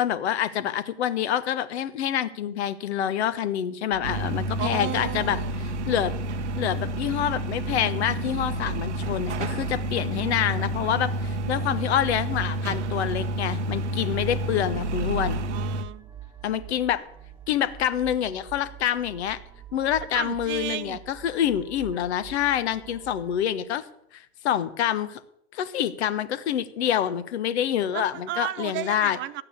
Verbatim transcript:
แบบว่าอาจจะแบบอะทุกวันนี้อ้อก็แบบให้ให้นางกินแพงกิน Royal Canin ใช่ไหมอ่ะมันก็อ๋อแพงก็อาจจะแบบเหลือเหลือแบบยี่ห้อแบบไม่แพงมากยี่ห้อสามัญชนก็คือจะเปลี่ยนให้นางนะเพราะว่าแบบด้วยความที่อ้อเลี้ยงหมาพันธุ์ตัวเล็กไงมันกินไม่ได้เปลืองอะคุณอ้วนอ่ะมันกินแบบกินแบบกำหนึ่งอย่างเงี้ยคนละกำอย่างเงี้ยมื้อละกำมือหนึ่งเนี่ยก็คืออิ่มอิ่มแล้วนะใช่นางกินสองมื้ออย่างเงี้ยก็สองกำก็สี่กรัมมันก็คือนิดเดียวอ่ะมันคือไม่ได้เยอะแล้วอ่ะมันก็คุณอ้อรู้เลี้ยงได้ได้ยังไงว่าน้อง